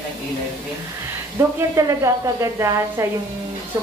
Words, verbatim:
Dok, yan talaga ang kagandahan sa yung